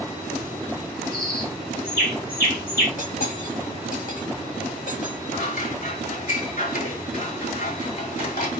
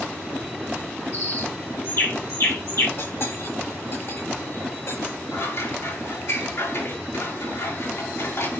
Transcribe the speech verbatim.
(no speech)